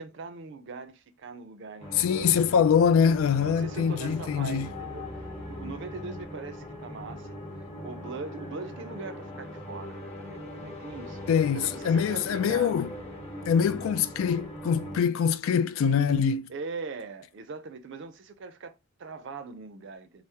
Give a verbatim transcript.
entrar num lugar e ficar no lugar, Sim, entendeu? você falou, né? Aham, Esse eu tô entendi, nessa entendi. vibe. O noventa e dois me parece que tá massa. O Blood, o Blood tem lugar pra ficar de fora, né, também. Também tem isso. Tem Mas eu isso. É preciso meio, ver o é lugar. meio, é meio conscri, conscri, conscripto, né, ali. É, exatamente. Mas eu não sei se eu quero ficar travado num lugar, entendeu?